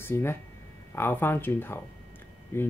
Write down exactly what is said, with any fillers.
線咧咬翻轉頭，完